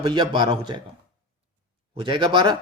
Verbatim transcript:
भैया बारह हो जाएगा, हो जाएगा बारह।